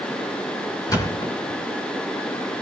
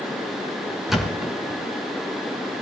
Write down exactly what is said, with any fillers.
(no speech)